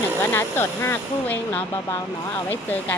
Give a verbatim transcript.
หนึ่งก็นัดจดห้าคู่เองเนาะเบาๆเนาะเอาไว้เจอกัน